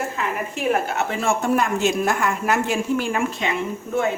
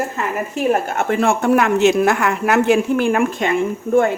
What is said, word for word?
หานาทีแล้วก็เอาไปนอกกับน้ำเย็นนะคะน้ำเย็นที่มีน้ำแข็งด้วย